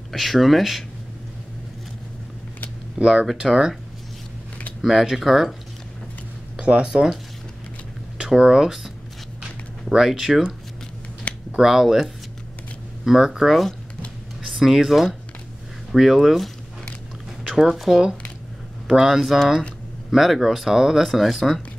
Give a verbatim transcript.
a Shroomish, Larvitar, Magikarp, Plusle, Tauros, Raichu, Growlithe, Murkrow, Sneasel, Riolu, Torkoal, Bronzong, Metagross Hollow, that's a nice one,